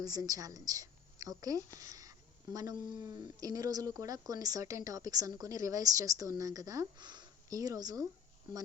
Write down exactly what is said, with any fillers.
Revision challenge. Okay, మనం ఇన్ని రోజులు కూడా కొన్ని సర్టెన్ టాపిక్స్ అనుకొని రివైజ్ చేస్తూ ఉన్నాం కదా. ఈరోజు మన